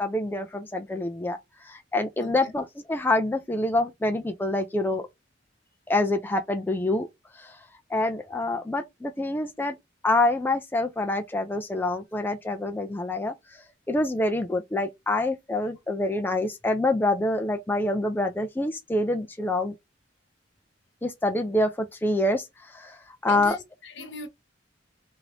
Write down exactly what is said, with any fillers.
coming there from central India. And in that Okay. process, I heard the feeling of many people, like, you know, as it happened to you. And uh, but the thing is that I myself, when I travel Shillong, when I travel Meghalaya, it was very good. Like I felt very nice. And my brother, like my younger brother, he stayed in Shillong. He studied there for three years. It Uh, is very beautiful.